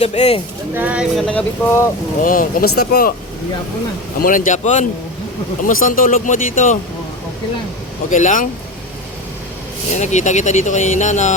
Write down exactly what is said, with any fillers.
Gabi. Ay, magandang gabi po. Oh, kamusta po? Japon na. Amo ng Japon? Kamusta ang tulog mo dito? Oh, okay lang. Okay lang? Yan, nakita kita dito kanina na